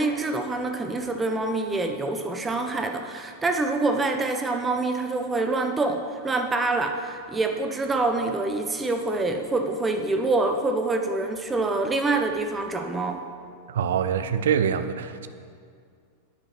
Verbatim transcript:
内置的话，那肯定是对猫咪也有所伤害的。但是如果外带下，猫咪它就会乱动、乱扒拉，也不知道那个仪器会会不会遗落，会不会主人去了另外的地方找猫。哦，原来是这个样子。